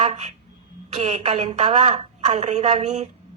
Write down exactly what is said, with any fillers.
que calentaba al rey David